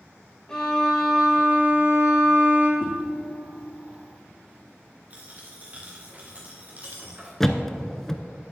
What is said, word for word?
(no speech)